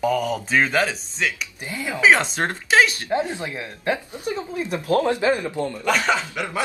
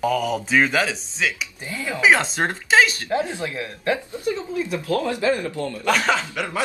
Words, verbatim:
Oh, dude, that is sick. Damn. We got certification. That is like a, that's, that's like a complete diploma. It's better than a diploma. Better than my